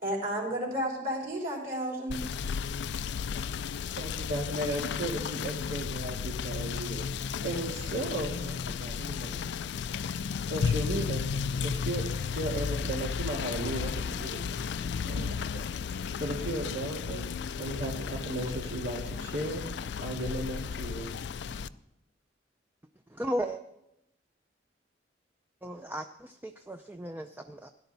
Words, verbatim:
And I'm going to pass it back to you, Doctor Allison. Thank you, Doctor Meadow. I'm sure that she's educating our people all year. And still, what you're reading, if you're still able to make, you might have a meeting. But if you're a doctor, and you have a couple more that you'd like to share, I'll give them to you. Good morning. I can speak for a few minutes. I'm